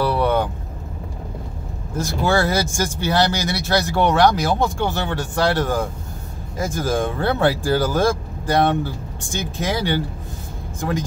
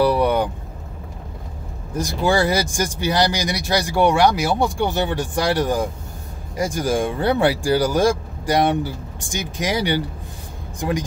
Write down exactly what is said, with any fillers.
So, uh, this squarehead sits behind me, and then he tries to go around me. Almost goes over the side of the edge of the rim right there, the lip, down the steep canyon. So when he